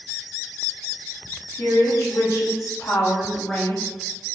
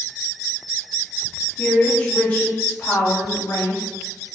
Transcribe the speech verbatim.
Peerage, riches, power, rank,